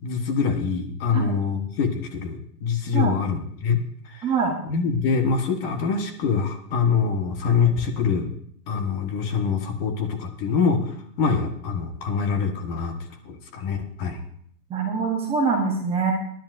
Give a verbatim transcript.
ずつぐらい、あはい。の、増えてきてる実情はあるんですね。はなので、まあ、そういった新しく、あの、参入してくる、あの、業者のサポートとかっていうのも、まあ、やあの、考えられるかなっていうところですかね。はい。い。なるほど、そうなんですね。